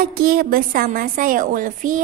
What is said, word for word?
lagi bersama saya Ulfi.